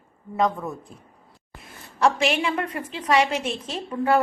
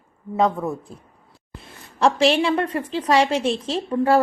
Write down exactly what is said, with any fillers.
नवरोजी। अब page number पचपन पे देखिए, पुनरावृत्ति